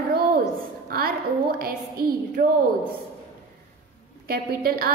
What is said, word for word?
Rose, R O S E, rose. Capital R.